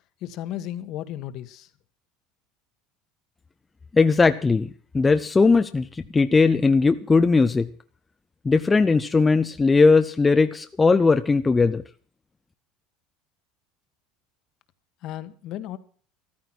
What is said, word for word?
It's amazing what you notice. Exactly. There's so much det- detail in gu- good music. Different instruments, layers, lyrics, all working together. And when art